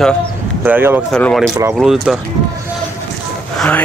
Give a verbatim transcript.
रह गया बाकी सारे पानी पिला पलू दिता।